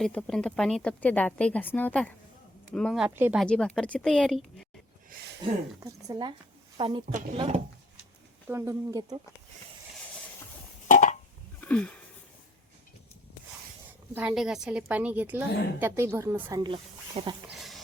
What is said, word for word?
बापरे, तोपर्यंत पाणी तपते, दातही घासणं होतात, मग आपली भाजी भाकरची तयारी. तर चला पाणी तपलं, तोंड धुवून घेतो. भांडे घासायला पाणी घेतलं, त्यातही भरणं सांडलं. त्या